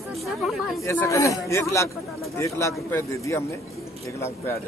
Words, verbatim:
ऐसा करें, एक लाख एक लाख रुपए दे दिया हमने, एक लाख रुपए आ